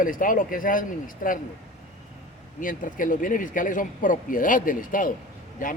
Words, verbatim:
El Estado lo que es administrarlo, mientras que los bienes fiscales son propiedad del Estado.